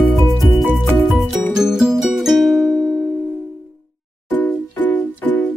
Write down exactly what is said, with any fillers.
(no speech)